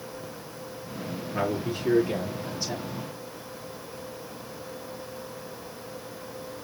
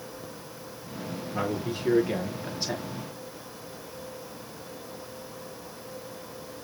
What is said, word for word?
I will be here again at ten.